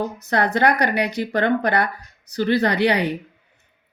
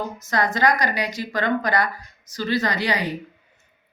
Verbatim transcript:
साजरा करण्याची परंपरा सुरू झाली आहे.